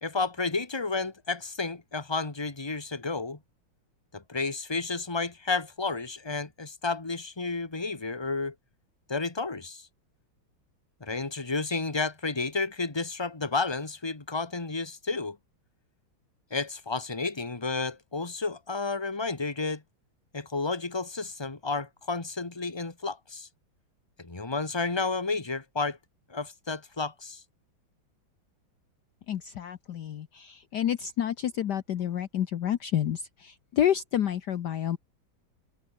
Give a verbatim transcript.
If a predator went extinct a hundred years ago, the prey species might have flourished and established new behavior or territories. Reintroducing that predator could disrupt the balance we've gotten used to. It's fascinating, but also a reminder that ecological systems are constantly in flux, and humans are now a major part of that flux. Exactly. And it's not just about the direct interactions. There's the microbiome